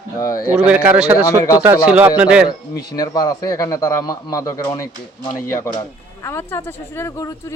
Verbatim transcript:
পূর্বের কারোর সাথে শত্রুতা ছিল আপনাদের? মেশিনের পার আছে, এখানে তারা মাদকের অনেক মানে ইয়া করার। আমার চাচা শ্বশুরের গরু চুরি